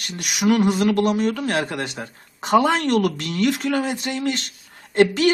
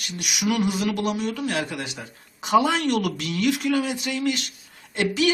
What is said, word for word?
Şimdi şunun hızını bulamıyordum ya arkadaşlar. Kalan yolu bin yüz kilometreymiş. E bir